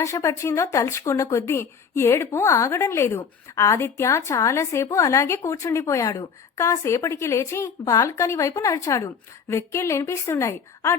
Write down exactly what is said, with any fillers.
ఆశపరిచిందో తలుచుకున్న కొద్దీ ఏడుపు ఆగడం లేదు. ఆదిత్య చాలాసేపు అలాగే కూర్చుండిపోయాడు. కాసేపటికి లేచి బాల్కనీ వైపు నడిచాడు. వెక్కిళ్ళు వినిపిస్తున్నాయి.